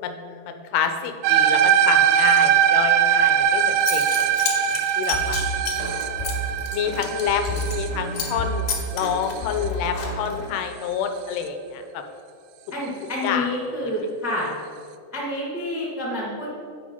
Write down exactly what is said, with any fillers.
มันมันคลาสสิกดีแล้วมันฟังง่ายมันย่อยง่ายมันไม่เหมือนเพลงสมัยนี้ที่แบบว่ามีทั้งแรปมีทั้งท่อนร้องท่อนแรปท่อนไฮโน้ตอะไรอย่างเงี้ยแบบทุกอันทุกอันอย่างนี้คือค่ะ อันนี้ที่กำลังพูด